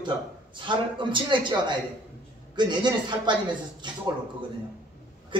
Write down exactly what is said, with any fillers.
살을 엄청나게 찌어놔야 돼. 그 내년에 살 빠지면서 계속 올라올 거거든요.